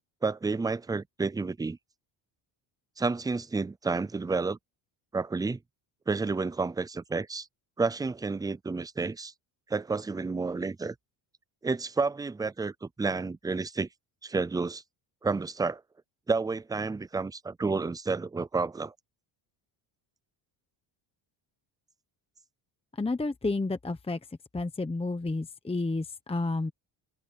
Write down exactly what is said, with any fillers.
but they might hurt creativity. Some scenes need time to develop properly, especially when complex effects. Rushing can lead to mistakes that cost even more later. It's probably better to plan realistic schedules from the start. That way, time becomes a tool instead of a problem. Another thing that affects expensive movies is um,